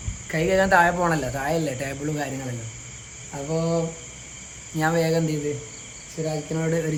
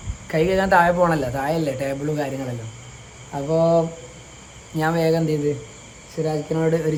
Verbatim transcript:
കൈ കഴുകാൻ താഴെ പോകണമല്ലോ, താഴെയല്ലേ ടേബിളും കാര്യങ്ങളെല്ലാം. അപ്പോൾ ഞാൻ വേഗം എന്ത് ചെയ്ത് സിറാജിക്കിനോട് ഒരു